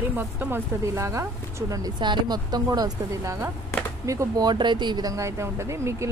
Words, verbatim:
మొత్తం వస్తుంది ఇలాగా చూడండి, శారీ మొత్తం కూడా వస్తుంది ఇలాగా. మీకు బోర్డర్ అయితే ఈ విధంగా అయితే ఉంటుంది. మీకు